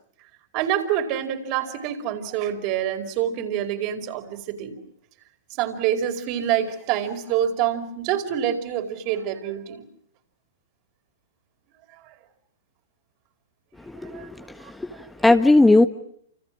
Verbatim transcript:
I'd love to attend a classical concert there and soak in the elegance of the city. Some places feel like time slows down just to let you appreciate their beauty. Every new